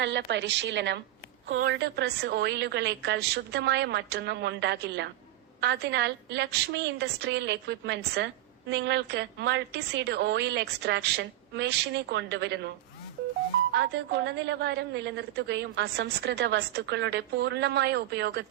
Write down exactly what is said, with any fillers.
നല്ല പരിശീലനം. Cold press ഓയിലുകളേക്കാൾ ശുദ്ധമായ മറ്റൊന്നും ഉണ്ടാകില്ല. അതിനാൽ ലക്ഷ്മി ഇൻഡസ്ട്രിയൽ എക്വിപ്മെന്റ്സ് നിങ്ങൾക്ക് മൾട്ടിസീഡ് ഓയിൽ എക്സ്ട്രാക്ഷൻ മെഷീനെ കൊണ്ടുവരുന്നു. അത് ഗുണനിലവാരം നിലനിർത്തുകയും അസംസ്കൃത വസ്തുക്കളുടെ പൂർണ്ണമായ ഉപയോഗ